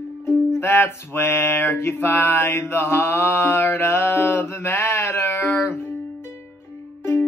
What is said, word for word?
That's where you find the heart of the matter.